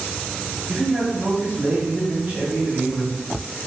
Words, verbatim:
If you haven't noticed, life is a bit shabby to begin with.